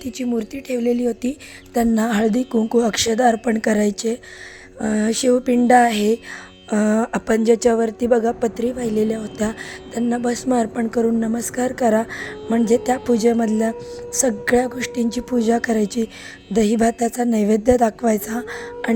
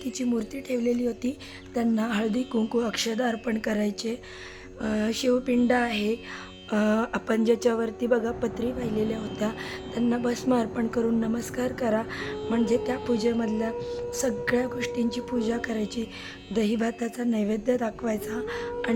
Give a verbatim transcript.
तिची मूर्ती ठेवलेली होती, त्यांना हळदी कुंकू अक्षदा अर्पण करायचे. शिवपिंड आहे आपण ज्याच्यावरती बघा पत्री वाहिलेल्या होत्या, त्यांना भस्म अर्पण करून नमस्कार करा, म्हणजे त्या पूजेमधल्या सगळ्या गोष्टींची पूजा करायची. दही भाताचा नैवेद्य दाखवायचा आणि